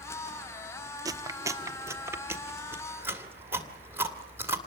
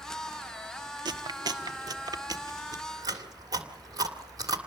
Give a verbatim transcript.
(no speech)